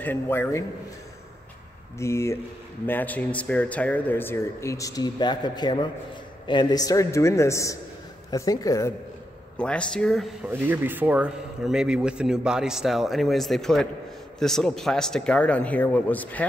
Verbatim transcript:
pin wiring, the matching spare tire, there's your H D backup camera. And they started doing this, I think uh, last year or the year before, or maybe with the new body style. Anyways, they put this little plastic guard on here, what was